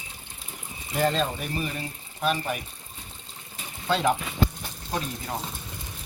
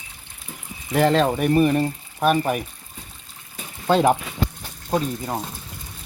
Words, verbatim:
แล้วแล้วได้มือนึงผ่านไปไฟดับพอดีพี่น้อง